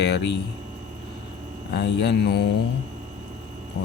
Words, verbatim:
Ayan o.